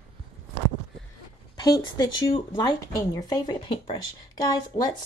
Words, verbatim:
paints that you like and your favorite paintbrush. Guys, let's